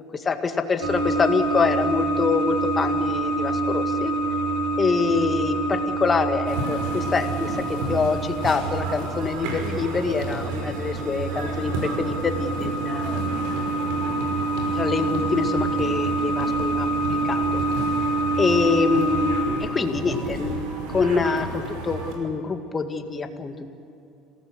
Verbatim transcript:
Questa questa persona, questo amico era molto molto fan di di Vasco Rossi e in particolare, ecco, questa questa che ti ho citato, la canzone "Liberi liberi" era una delle sue canzoni preferite di del tra le ultime insomma che che Vasco aveva pubblicato. Ehm, e quindi niente, con con tutto un gruppo di di appunto